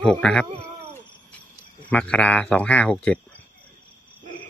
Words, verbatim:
หกนะครับมกราสองห้าหกเจ็ด